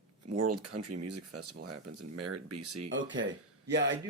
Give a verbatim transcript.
World Country Music Festival happens in Merritt, B C. Okay. Yeah, I do